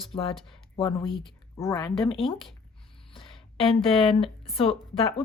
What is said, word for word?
blood one week random ink. And then, so that would